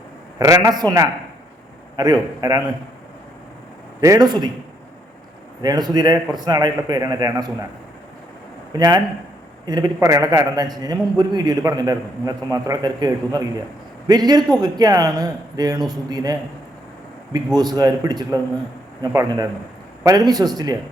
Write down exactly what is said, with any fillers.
റണസുന അറിയോ ആരാണ്? രേണുസുതി. രേണുസുതിയുടെ കുറച്ച് നാളായിട്ടുള്ള പേരാണ് രണസുന. അപ്പോൾ ഞാൻ ഇതിനെപ്പറ്റി പറയാനുള്ള കാരണം എന്താണെന്ന് വെച്ച് കഴിഞ്ഞാൽ ഞാൻ മുമ്പ് ഒരു വീഡിയോയിൽ പറഞ്ഞിട്ടുണ്ടായിരുന്നു, നിങ്ങൾ എത്രമാത്രം ആൾക്കാർ കേട്ടു എന്നറിയില്ല. വലിയൊരു തുകയ്ക്കാണ് രേണുസുതിനെ ബിഗ് ബോസുകാർ പിടിച്ചിട്ടുള്ളതെന്ന് ഞാൻ പറഞ്ഞിട്ടുണ്ടായിരുന്നു. പലരും വിശ്വസിച്ചില്ല.